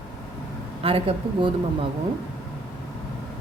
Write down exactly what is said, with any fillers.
அரை கப்பு கோதுமை மாவும்,